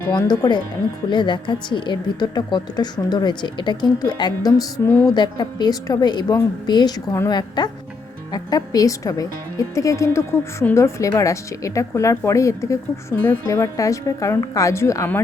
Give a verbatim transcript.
বন্ধ করে আমি খুলে দেখাচ্ছি এর ভিতরটা কতটা সুন্দর হয়েছে। এটা কিন্তু একদম স্মুথ একটা পেস্ট হবে এবং বেশ ঘন একটা একটা পেস্ট হবে। এর থেকে কিন্তু খুব সুন্দর ফ্লেভার আসছে। এটা খোলার পরেই এর থেকে খুব সুন্দর ফ্লেভারটা আসবে, কারণ কাজু আমার